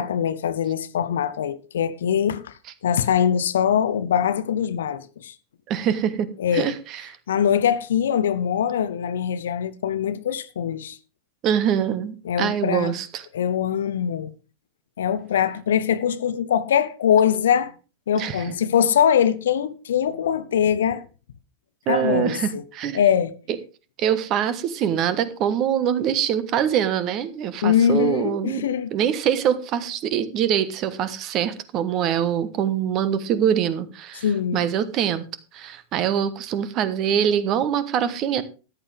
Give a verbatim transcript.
também fazer nesse formato aí, porque aqui tá saindo só o básico dos básicos. É, à noite aqui, onde eu moro, na minha região, a gente come muito cuscuz. Uhum. É Ah, um eu prato, gosto. eu amo. É o prato preferido. Cuscuz com qualquer coisa eu como. Se for só ele quentinho com manteiga, Ah, acabou-se. É. e- Eu faço assim, nada como o nordestino fazendo, né? Eu Uhum. faço. Nem sei se eu faço di- direito, se eu faço certo, como é o, como manda o figurino. Sim. Mas eu tento. Aí eu costumo fazer ele igual uma farofinha.